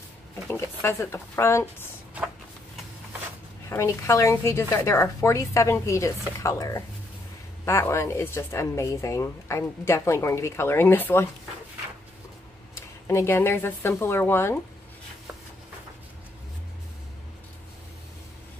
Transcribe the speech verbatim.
I think it says at the front how many coloring pages there are. There are forty-seven pages to color. That one is just amazing. I'm definitely going to be coloring this one. And again, there's a simpler one.